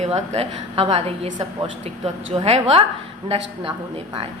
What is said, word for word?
वक्त हमारे ये सब पौष्टिक तत्व जो है वह नष्ट ना होने पाए।